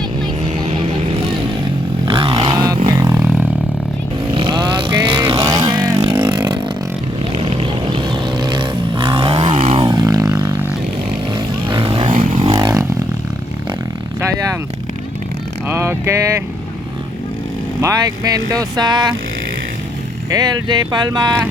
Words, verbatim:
Sayang. Oke. Mike Mendoza, L J Palma,